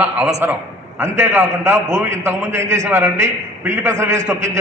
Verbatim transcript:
అవసరం. అంతేకాకుండా భూమి ఇంతకుముందు ఏం చేసేవారండి, పిల్లి పెసర వేసి తొక్కించే